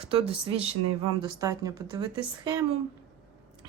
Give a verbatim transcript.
Хто досвідчений, вам достатньо подивитись схему.